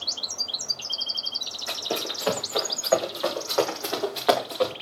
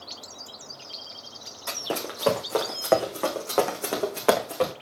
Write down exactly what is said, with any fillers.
(no speech)